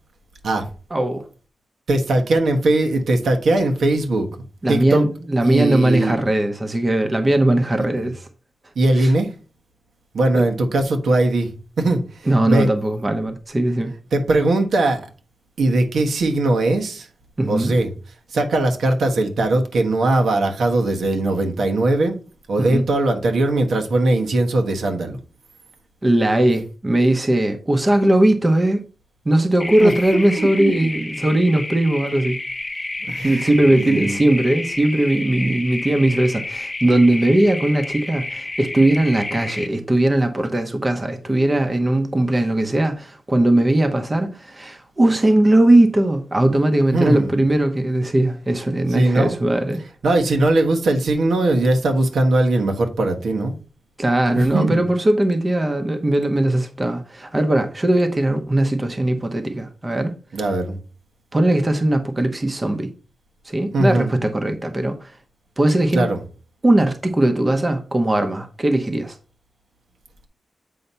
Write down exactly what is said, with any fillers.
Ah, Oh, te stalkean en fe- te stalkea en Facebook, la mía, TikTok la mía no maneja y, redes, así que la mía no maneja redes. y el I N E. Bueno, en tu caso tu I D. No, no, Ve, tampoco. Vale, vale. Sí, decime. te pregunta, ¿y de qué signo es? O Ujú, sea, saca las cartas del tarot que no ha barajado desde el noventa y nueve o de ujú. todo lo anterior mientras pone incienso de sándalo. La E me dice, usá globitos, ¿eh? No se te ocurra traerme sobri- sobrinos, primos, algo así. Siempre me tiene, siempre, ¿eh? Siempre mi, mi- mi tía me hizo esa. Donde me veía con una chica, estuviera en la calle, estuviera en la puerta de su casa, estuviera en un cumpleaños, lo que sea, cuando me veía pasar, usen globito. Automáticamente era lo primero que decía. Es una Sí, hija de su ¿no? madre. No, y si no le gusta el signo, ya está buscando a alguien mejor para ti, ¿no? Claro, no, pero por suerte mi tía me, me las aceptaba. A ver, pará, yo te voy a tirar una situación hipotética. A ver, A ver. ponle que estás en un apocalipsis zombie, ¿sí? No es la Ujú, respuesta correcta, pero puedes elegir claro. un artículo de tu casa como arma. ¿Qué elegirías?